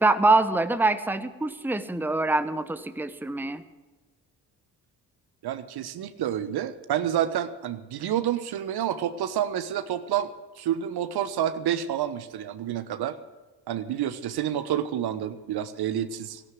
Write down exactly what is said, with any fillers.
Bazıları da belki sadece kurs süresinde öğrendi motosiklet sürmeyi. Yani kesinlikle öyle. Ben de zaten hani biliyordum sürmeyi ama toplasam mesela toplam sürdüğüm motor saati beş falanmıştır yani bugüne kadar. Hani biliyorsun ya senin motoru kullandım biraz ehliyetsiz